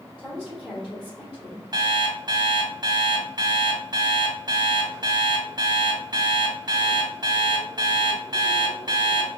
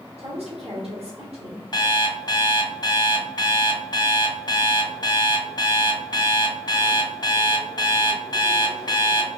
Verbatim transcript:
Tell Mister Carey to expect me.